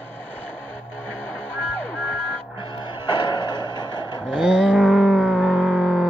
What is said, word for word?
Mm.